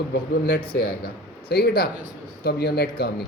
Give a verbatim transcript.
बहुत नेट से आएगा, सही बेटा। तो अब यह नेट काम नहीं